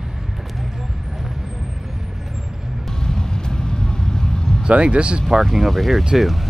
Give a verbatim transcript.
So I think this is parking over here too.